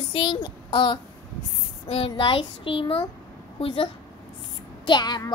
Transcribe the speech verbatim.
using a, a live streamer who's a scammer.